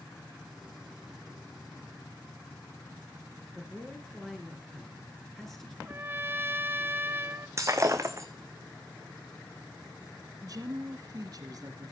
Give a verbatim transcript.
The boy flying with him has to keep. General features of the